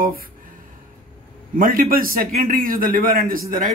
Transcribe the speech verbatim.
of multiple secondaries of the liver, and this is the right